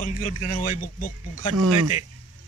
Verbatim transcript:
Panggod ka ng way bukbuk, bughan pa kahit eh.